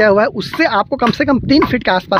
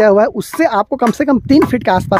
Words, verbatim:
हुआ है उससे आपको कम से कम तीन फीट के आसपास